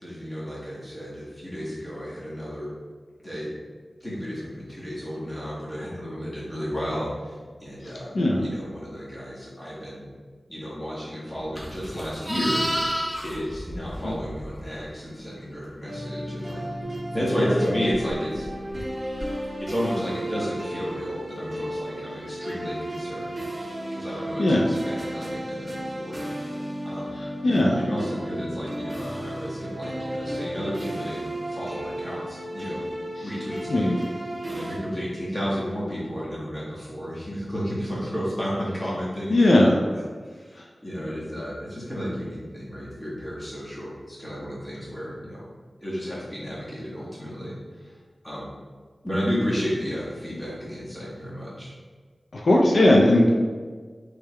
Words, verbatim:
'Cause, you know, like I said, a few days ago, I had another day I think it's maybe two days old now, but I had another one that did really well, and, uh, you know, one of the guys I've been, you know, watching and following just last year is now following me on X and sent me a direct message, and, like that's why to me, it's like it's it's almost like it doesn't feel real that I'm almost, like, I'm extremely concerned 'cause I don't know what to Yeah. expect, and I've been there before. Um, Yeah. and also 'cause it's like, you know, I risk of, like, you know, seeing other people that follow accounts, you know, retweets me. Mm. You know, here comes eighteen thousand more people I've never met before. You look at my profile and commenting, Yeah. but, you know, it's, uh, it's just kinda like a unique thing, right? It's very parasocial. It's kinda one of the things where, you know, it'll just have to be navigated ultimately. Um, but I do appreciate the, uh, the feedback and the insight very much. Of course, yeah, and